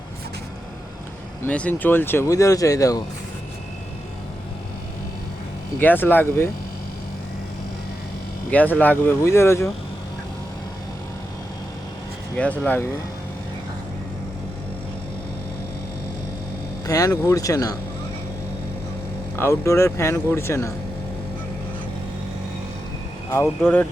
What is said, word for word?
Machine চলছে, বুঝতে পেরেছো? এই দেখো গ্যাস লাগবে, গ্যাস লাগবে, বুঝতে পেরেছো? গ্যাস লাগবে। ফ্যান ঘুরছে না, আউটডোরের ফ্যান ঘুরছে না, আউটডোরের